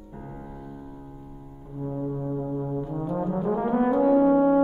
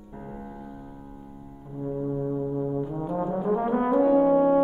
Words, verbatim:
(no speech)